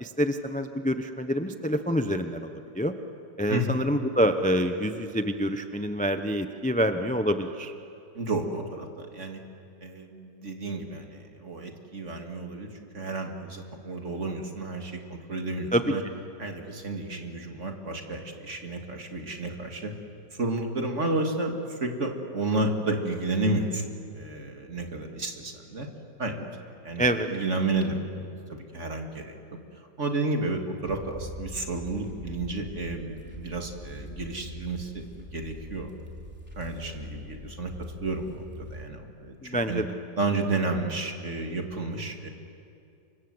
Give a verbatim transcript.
İster istemez bu görüşmelerimiz telefon üzerinden olabiliyor. Hı Eee, hı. sanırım bu da, eee, yüz yüze bir görüşmenin verdiği etkiyi vermiyor olabilir. Doğru, o tarafta. Yani, eee, dediğin gibi, hani, o etkiyi vermiyor olabilir. Çünkü her an zaten orada olamıyorsun, her şeyi kontrol edemiyorsun Tabii ve ki. her dakika senin de işin gücün var. Başka, işte, işine karşı ve işine karşı sorumlulukların var. Dolayısıyla sürekli onlarla ilgilenemiyorsun, eee, ne kadar istesen de. Hani, mesela kendinle Evet. ilgilenmene de tabii ki her an gerek yok. Ama dediğin gibi evet, o tarafta aslında bir sorumluluk bilinci, eee, biraz, eee, geliştirilmesi gerekiyor kardeşin de gibi geliyor. Sana katılıyorum bu noktada yani. Eee, çünkü, hani, Bence de. daha önce denenmiş, eee, yapılmış.